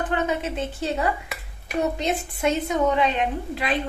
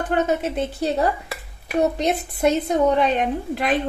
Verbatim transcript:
थोड़ा करके देखिएगा कि वो पेस्ट सही से हो रहा है या नहीं, ड्राई